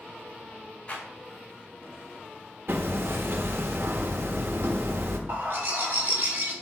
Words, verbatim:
(no speech)